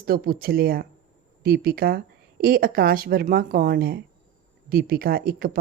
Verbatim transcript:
ਤੋਂ ਪੁੱਛ ਲਿਆ, ਦੀਪਿਕਾ ਇਹ ਆਕਾਸ਼ ਵਰਮਾ ਕੌਣ ਹੈ? ਦੀਪਿਕਾ ਇੱਕ